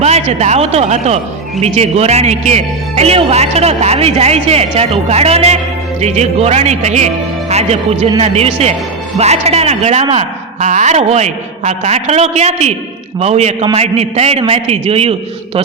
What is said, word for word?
બસ ધાવતો હતો. બીજી ગોરાણી કે એટલે વાછડો ધાવી જાય છે, ચટ ઉઘાડો ને. ત્રીજી ગોરાણી કહે આજે પૂજનના દિવસે વાછડાના ગળામાં હાર હોય, આ કાંઠલો ક્યાંથી? વહુએ કમાડની તૈડમાંથી જોયું તો